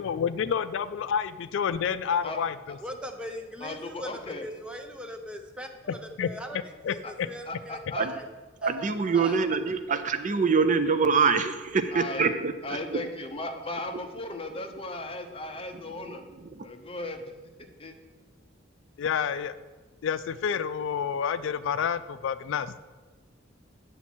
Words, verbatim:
No, we did not double I between then R white. What about English? What about Swahili? What about Spanish? Adiu yone, adiu yone, double I. I thank you. But I'm a foreigner. That's why I had, I had the honor. Go ahead. Yeah, yeah. Ya Sefer o Ajer Marat o Bagnas.